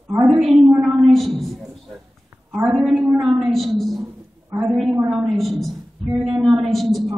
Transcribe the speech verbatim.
Are there any more nominations? Are there any more nominations? Are there any more nominations? Hearing none, nominations are